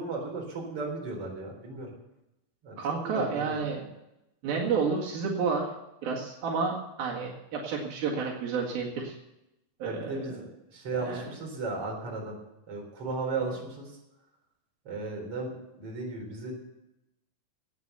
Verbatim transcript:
Arkadaşlar çok nemli diyorlar ya. Bilmiyorum. Yani kanka yani nemli olur. Sizi boğar biraz ama hani yapacak bir şey yok. Yani güzel şeydir. Ya bir de Ee, biz şeye yani alışmışız ya Ankara'dan. E, kuru havaya alışmışız. E, nem dediğin gibi bizi